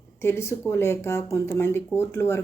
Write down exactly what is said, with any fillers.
తెలుసుకోలేక కొంతమంది కోర్టుల వరకు